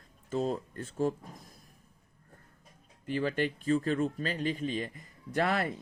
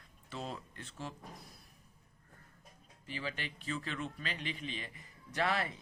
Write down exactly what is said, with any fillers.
तो इसको पी बटे क्यू के रूप में लिख लिए, जहाँ